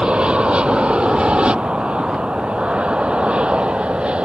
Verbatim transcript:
(no speech)